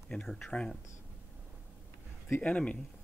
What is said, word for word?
in her trance. The enemy